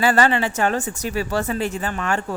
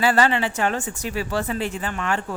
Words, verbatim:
என்னதான் நினச்சாலும் sixty five percentage தான் மார்க்